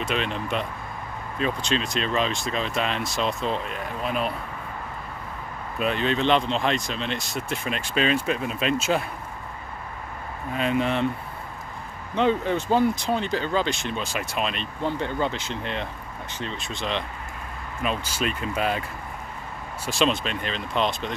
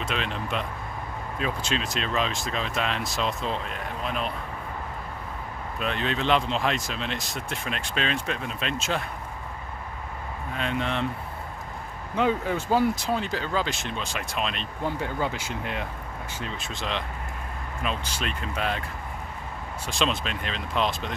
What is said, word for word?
doing them, but the opportunity arose to go with Dan, so I thought, yeah, why not? But you either love them or hate them, and it's a different experience, bit of an adventure. And um, no, there was one tiny bit of rubbish in, well I say tiny, one bit of rubbish in here actually, which was a, an old sleeping bag. So someone's been here in the past, but